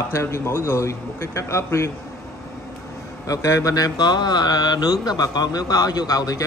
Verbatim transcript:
Theo như mỗi người một cái cách ốp riêng. Ok, bên em có nướng đó bà con, nếu có nhu cầu thì